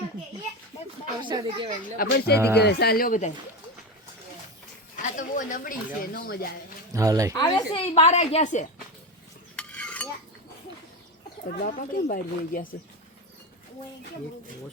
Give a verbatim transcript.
પરસાદી કહેવાય. ચાલ્યો બધા. આ તો બહુ નબળી છે, નો મજા આવે. હા લઈ આવે છે. ઈ બાર આ ગયા છે. તો બાપા કેમ બહાર લઈ ગયા છે?